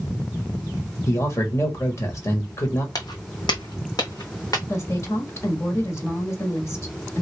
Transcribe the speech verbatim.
He offered no protest and could not. Thus they talked and boarded as long as the mist.